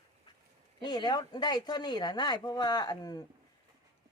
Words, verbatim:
นี่แล้วได้เท่านี้ล่ะนายเพราะว่าอัน